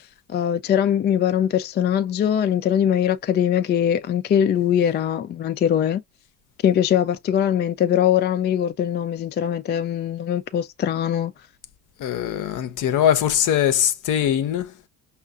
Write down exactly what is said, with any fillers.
Uhm, c'era, mi pare, un personaggio all'interno di My Hero Academia che anche lui era un antieroe, che mi piaceva particolarmente, però ora non mi ricordo il nome, sinceramente, è un nome un po' strano. Eh, antieroe, forse Stain?